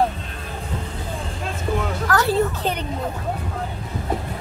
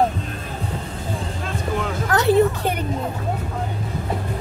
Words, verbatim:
Are you kidding me?